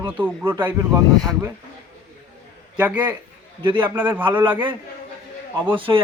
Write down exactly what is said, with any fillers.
মতো উগ্র টাইপের গন্ধ থাকবে, যাকে যদি আপনাদের ভালো লাগে অবশ্যই